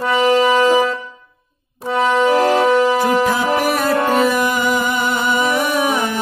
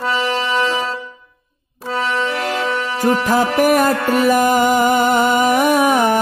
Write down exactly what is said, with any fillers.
झूठा पे